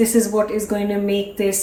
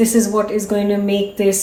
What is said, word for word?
This is what is going to make this